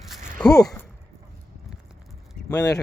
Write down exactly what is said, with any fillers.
Фух. У мене